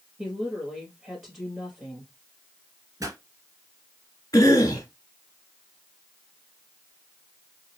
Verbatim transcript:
He literally had to do nothing.